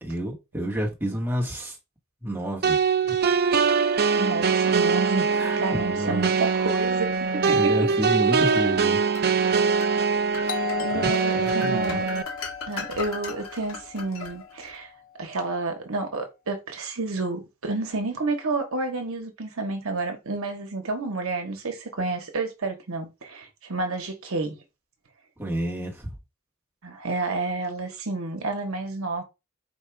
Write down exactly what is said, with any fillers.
Eu, eu já fiz umas nove. Nossa, nove. Caramba, isso é muita coisa. Eu já fiz muitas vezes. Não, eu, eu tenho assim. Aquela. Não, eu, eu preciso. Eu não sei nem como é que eu organizo o pensamento agora. Mas assim, tem uma mulher, não sei se você conhece, eu espero que não. Chamada G K. Conheço. Ela, ela assim, ela é mais nova.